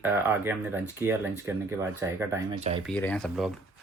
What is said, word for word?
आगे हमने लंच किया। लंच करने के बाद चाय का टाइम है, चाय पी रहे हैं सब लोग।